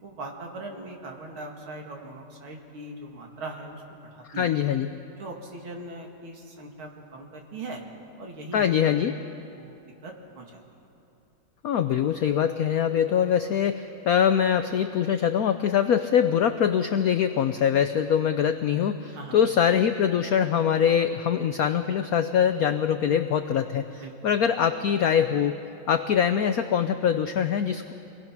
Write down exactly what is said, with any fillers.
वो वातावरण में कार्बन डाइऑक्साइड और मोनोऑक्साइड की जो मात्रा है उसको बढ़ाती हाँ है, जी, हाँ जी। जो ऑक्सीजन की संख्या को कम करती है और यही हाँ जी, हाँ जी। को दिक्कत पहुँचाती है। हाँ, बिल्कुल सही बात कह रहे हैं आप ये तो और वैसे अ, मैं आपसे ये पूछना चाहता हूँ आपके हिसाब से सबसे बुरा प्रदूषण देखिए कौन-सा है? वैसे तो मैं गलत नहीं हूँ, हाँ, हाँ, तो सारे ही प्रदूषण हमारे हम इंसानों के लिए साथ ही साथ जानवरों के लिए बहुत गलत है। बिल्कुल। पर अगर आपकी राय हो, आपकी राय में ऐसा कौन-सा प्रदूषण है जिसको